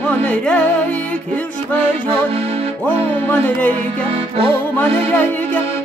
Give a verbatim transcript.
o man reikia išvažiuot, o man reikia, o man reikia.